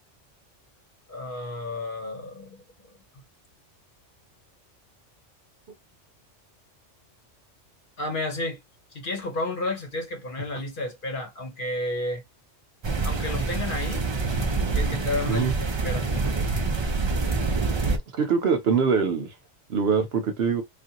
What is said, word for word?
Uh, ah, mira, sí. Si quieres comprar un Rolex, te tienes que poner en la lista de espera. Aunque aunque lo tengan ahí, tienes que entrar a una lista de espera. Es que creo que depende del lugar, porque te digo,